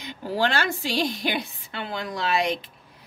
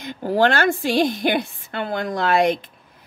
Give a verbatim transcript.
What I'm seeing here is someone like